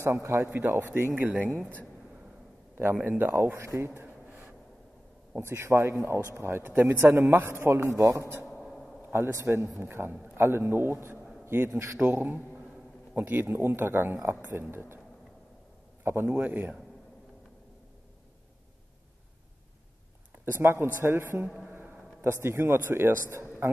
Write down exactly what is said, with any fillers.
Aufmerksamkeit wieder auf den gelenkt, der am Ende aufsteht und sich Schweigen ausbreitet, der mit seinem machtvollen Wort alles wenden kann, alle Not, jeden Sturm und jeden Untergang abwendet. Aber nur er. Es mag uns helfen, dass die Jünger zuerst